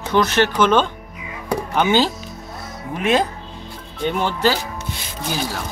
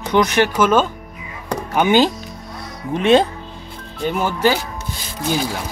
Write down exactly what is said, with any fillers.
সর্ষে খোলো আমি গুলিয়ে এর মধ্যে দিয়ে দিলাম।